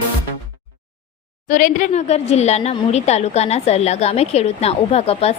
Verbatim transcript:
સુરેન્દ્રનગર જિલ્લાના મૂડી તાલુકાના સરલા ગામે ખેડૂતના ઊભા કપાસ